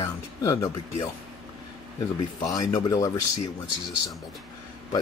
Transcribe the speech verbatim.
Oh, no big deal. It'll be fine. Nobody will ever see it once he's assembled.